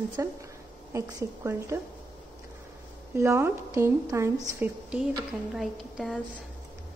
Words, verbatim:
Answer x equal to log ten times fifty. We can write it as